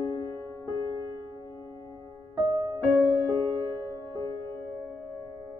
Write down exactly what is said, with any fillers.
(no speech)